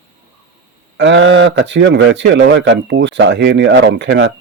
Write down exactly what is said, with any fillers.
เอ่อกะเชียงแวเชียละไว้กันปูสาเหตุนี่อารมณ์แข่งอะ